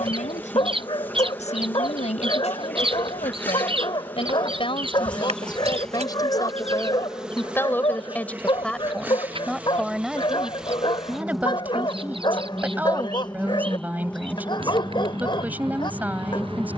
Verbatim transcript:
the monkey kept seeing Eileen, and he tried to play with her. Then Harold balanced himself, his foot wrenched himself away, and fell over the edge of the platform. Not far, not deep, not above three feet, but oh, rose and vine branches, both pushing them aside and